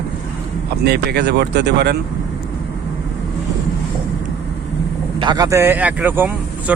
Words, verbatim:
আপনি এই প্যাকেজে ভর্তি হতে পারেন। ঢাকাতে একরকম